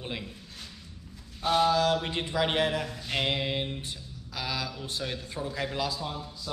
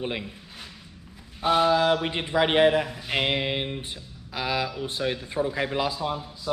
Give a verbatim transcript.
cooling. Uh, we did radiator and uh, also the throttle cable last time. So